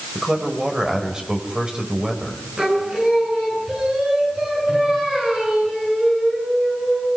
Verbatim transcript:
The clever water adder spoke first of the weather.